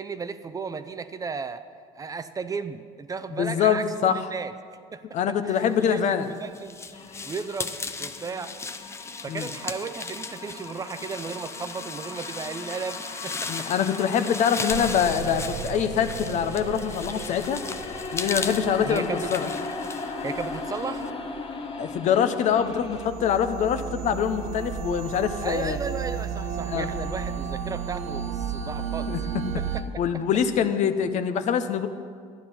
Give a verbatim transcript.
اني بلف جوه مدينه كده استجم، انت واخد بالك؟ بالظبط صح. انا كنت بحب كده فعلا، ويضرب وبتاع، فكانت حلاوتها في ان انت تمشي بالراحه كده من غير ما تخبط ومن غير ما تبقى قليل الادب. انا كنت بحب تعرف ان انا ب... ب... كنت اي خدش في العربيه بروح اصلحه في ساعتها، لان ما بحبش عربيتي تبقى مكسره. هي كانت بتتصلح في الجراج كده، اه بتروح بتحط العربيه في الجراج بتطلع بلون مختلف ومش عارف. ايوه ايوه ايوه صح صح. يا اخي الواحد الذاكره بتاعته ضاعت خالص. والبوليس كان كان يبقى خمس نجوم